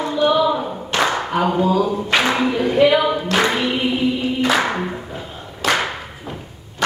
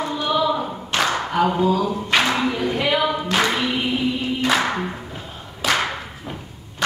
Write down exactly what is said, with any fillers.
Lord, I want you to help me.